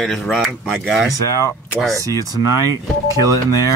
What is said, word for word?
Later, Ron, my guy. Peace out. Word. See you tonight. Kill it in there.